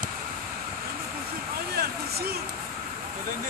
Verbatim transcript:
Allez, elle vous shoot.